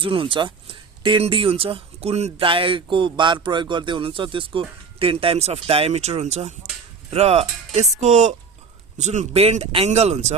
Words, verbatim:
जुन हुन्छ ten D हुन्छ कुन डायको बार प्रयोग गर्दै हुनुहुन्छ त्यसको टेन टाइम्स अफ डायमिटर हुन्छ र यसको जुन बेन्ड एंगल हुन्छ